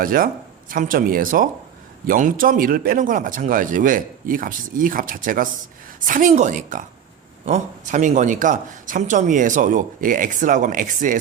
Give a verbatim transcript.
맞아? 삼 점 이에서 영 점 일을 빼는 거랑 마찬가지지. 왜? 이 값이, 이 값 자체가 삼인 거니까. 어? 삼인 거니까 삼 점 이에서 요, 이게 x라고 하면 x에서